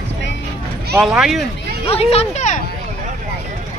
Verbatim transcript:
Oh, lion? Alexander!